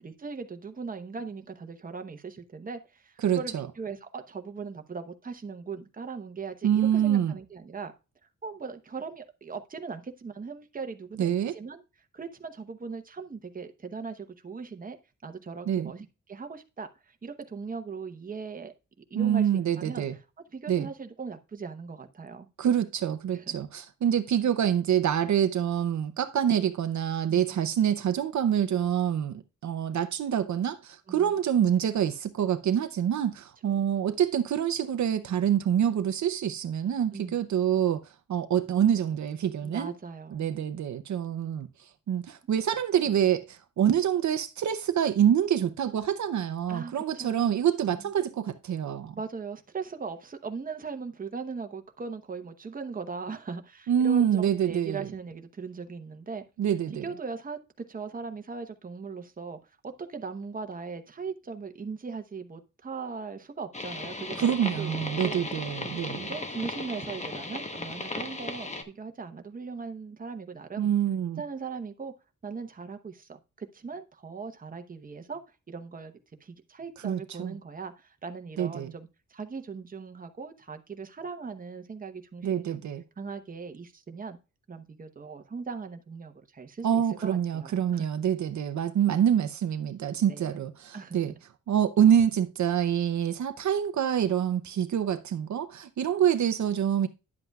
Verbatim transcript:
이게 또 누구나 인간이니까 다들 결함이 있으실 텐데 그거를 그렇죠. 비교해서 '어 저 부분은 나보다 못하시는군. 깔아뭉개야지.' 이렇게 음. 생각하는 게 아니라 어 뭐 결함이 없지는 않겠지만 흠결이 누구나 네. 있지만 그렇지만 '저 부분을 참 되게 대단하시고 좋으시네. 나도 저렇게 네. 멋있게 하고 싶다.' 이렇게 동력으로 이해 이 이용할 수 음 있다면 네네네. 어 비교도 네. 사실 꼭 나쁘지 않은 것 같아요. 그렇죠, 그렇죠. 근데 비교가 인제 나를 좀 깎아내리거나 내 자신의 자존감을 좀 어 낮춘다거나 음. 그러면 좀 문제가 있을 것 같긴 하지만 그쵸. 어 어쨌든 그런 식으로의 다른 동력으로 쓸 수 있으면은 음. 비교도 어 어 어느 정도의 비교는 맞아요. 네네네 좀 음 왜 사람들이 왜 어느 정도의 스트레스가 있는 게 좋다고 하잖아요. 아 그런 그쵸. 것처럼 이것도 마찬가지일 것 같아요. 맞아요. 스트레스가 없으 없는 삶은 불가능하고 그거는 거의 뭐 "죽은 거다." 이런 음 정도로 얘기를 네네네. 하시는 얘기도 들은 적이 있는데 네네네. 비교도요 사 그쵸. 사람이 사회적 동물로서 어떻게 남과 나의 차이점을 인지하지 못할 수가 없잖아요. 그게 바로 그럼요. 비교이니까. 네네네. 네. 거기에 중심에서 이제 '나는 아 그런 거 비교하지 않아도 훌륭한 사람이고 나름 음. 괜찮은 사람이고 나는 잘하고 있어. 그치만 더 잘하기 위해서 이런 걸 이제 비교 차이점을 보는 그렇죠. 거야.'라는 이런 네네. 좀 자기 존중하고 자기를 사랑하는 생각이 중심이 좀 네네네. 강하게 있으면 그런 비교도 성장하는 동력으로 잘 쓸 수 어 있을 것 그럼요, 같아요. 그럼요. 네네네. 맞 맞는 말씀입니다 네. 진짜로. 네. 어 오늘 진짜 이 사 타인과 이런 비교 같은 거 이런 거에 대해서 좀